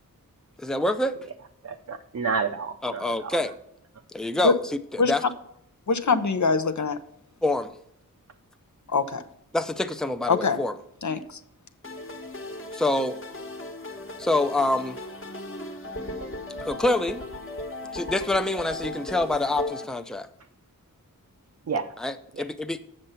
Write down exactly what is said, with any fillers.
Is that worth it? Yeah, that's not, not at all. Oh, not okay. At all. There you go. Which, See, which, that's, com which company are you guys looking at? Forum. Okay. That's the ticker symbol, by the okay. way, Forum. Thanks. So, so, um, so clearly, that's what I mean when I say you can tell by the options contract. Yeah. Right? It, it be,